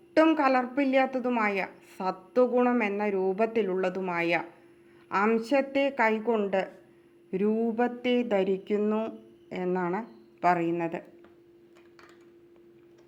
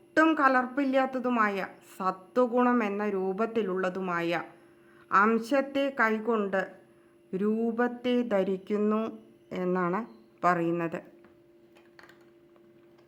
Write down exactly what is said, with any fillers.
ഒട്ടും കലർപ്പില്ലാത്തതുമായ സത്വഗുണം എന്ന രൂപത്തിലുള്ളതുമായ അംശത്തെ കൈകൊണ്ട് രൂപത്തെ ധരിക്കുന്നു എന്നാണ് പറയുന്നത്.